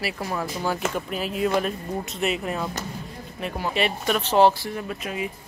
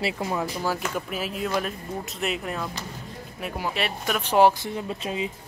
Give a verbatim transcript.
कितने कमाल कमाल के कपड़े हैं। ये वाले बूट्स देख रहे हैं आप, कितने कमाल। एक तरफ सॉक्स है बच्चों की।